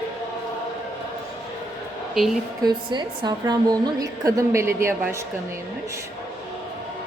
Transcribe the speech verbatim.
Elif Köse, Safranbolu'nun ilk kadın belediye başkanıymış.